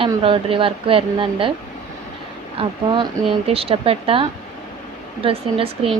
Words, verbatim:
Embroidery work വരുന്നുണ്ട്. അപ്പോൾ നിങ്ങൾക്ക് ഇഷ്ടപ്പെട്ട ഡ്രസ്സിൻ്റെ സ്ക്രീൻ